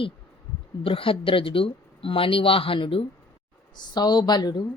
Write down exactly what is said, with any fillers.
బృహద్రథుడు, మణివాహనుడు, సౌబలుడు,